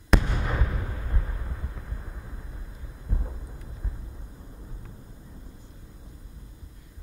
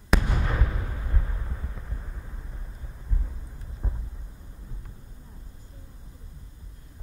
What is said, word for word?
(no speech)